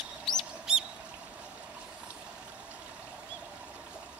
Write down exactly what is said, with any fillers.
(no speech)